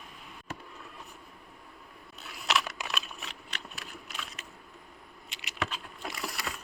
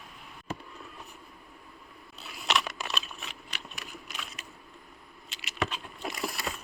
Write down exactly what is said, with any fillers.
(no speech)